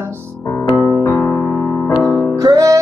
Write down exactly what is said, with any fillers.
Crazy.